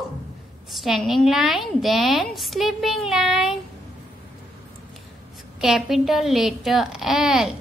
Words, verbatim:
standing line, then sleeping line. Capital letter L.